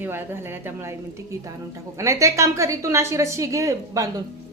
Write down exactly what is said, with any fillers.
वाळत घालायला, त्यामुळे आई म्हणते की इथं आणून टाकू का. नाही ते काम करी तू, नाशी रस्सी घे बांधून.